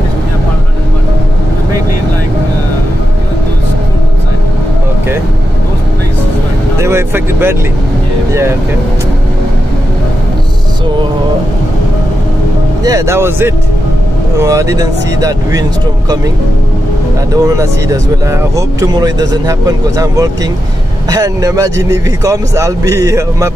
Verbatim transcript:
Punya apartment, but mainly like uh, you know, those school outside. Okay. Those places were not. They were affected badly. Yeah. Yeah. Okay. So yeah, that was it. Uh, I didn't see that windstorm coming. I don't want to see it as well. I hope tomorrow it doesn't happen because I'm working. And imagine if he comes, I'll be uh, my